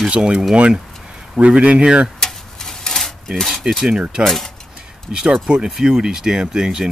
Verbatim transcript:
There's only one rivet in here, and it's it's in there tight. You start putting a few of these damn things in